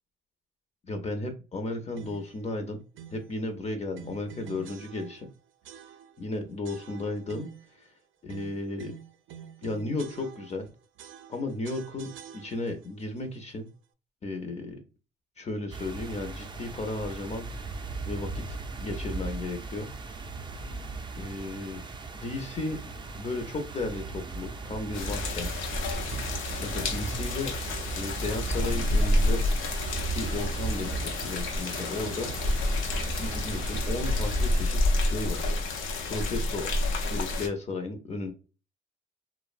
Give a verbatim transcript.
Ya ben hep Amerika'nın doğusundaydım. Hep yine buraya geldim. Amerika'ya dördüncü gelişim. Yine doğusundaydım. Ee, Ya New York çok güzel. Ama New York'un içine girmek için ee, şöyle söyleyeyim, yani ciddi para harcaman ve vakit geçirmen gerekiyor. Ee, D C böyle çok değerli toplu, tam bir vakti. Mesela D C'de e, Beyaz Saray'ın önünde bir ortam geliştiriyor. Mesela orada izliyorsun on farklı çeşit şey var. Protesto var. Böyle Beyaz Saray'ın önün.